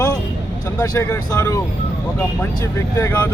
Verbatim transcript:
Chandrasekhar sir ఒక మంచి వ్యక్తే కాదు.